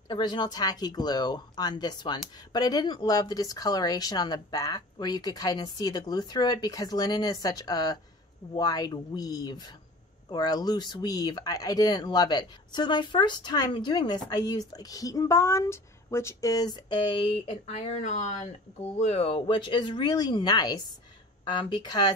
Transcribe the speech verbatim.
original tacky glue on this one, but I didn't love the discoloration on the back where you could kind of see the glue through it, because linen is such a wide weave or a loose weave. I, I didn't love it. So my first time doing this, I used like Heat and Bond, which is a an iron-on glue, which is really nice um, because